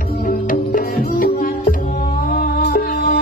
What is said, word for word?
(no speech)